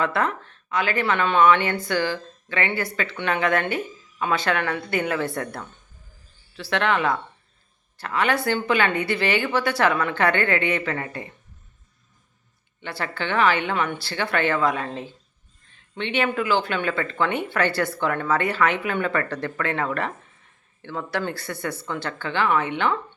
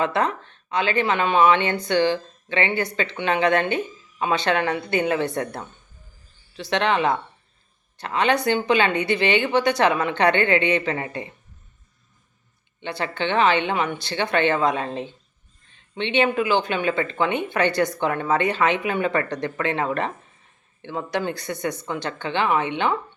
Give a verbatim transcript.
తర్వాత ఆల్రెడీ మనం onions grind చేసి పెట్టుకున్నాం కదండి, ఆ మసాలానంతా దీనిలో వేసేద్దాం. చూసారా అలా చాలా సింపుల్ అండి. ఇది వేగిపోతే చాలా మన కర్రీ రెడీ అయిపోయినట్టే. ఇలా చక్కగా ఆయిల్లో మంచిగా ఫ్రై అవ్వాలండి. మీడియం టు లో ఫ్లేమ్లో పెట్టుకొని ఫ్రై చేసుకోవాలండి, మరీ హై ఫ్లేమ్లో పెట్టద్దు ఎప్పుడైనా కూడా. ఇది మొత్తం మిక్స్ చేసేసుకొని చక్కగా ఆయిల్లో